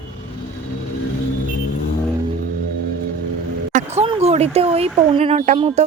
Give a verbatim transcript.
এখন ঘড়িতে ওই পৌনে নটা মতো